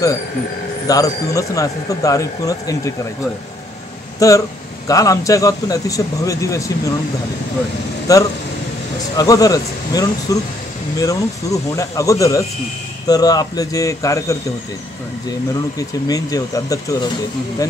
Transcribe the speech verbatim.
दारू पिऊनच नसेल तर दारू पिऊनच एंट्री करायची. तर काल आमच्या गावातून अतिशय भव्य दिव्य अशी मिरवणूक झाली. तर अगोदरच मिरवणूक सुरू मिरवणूक सुरू होण्या अगोदरच तर आपले जे कार्यकर्ते होते, जे मिरवणुकीचे मेन जे होते अध्यक्ष होते,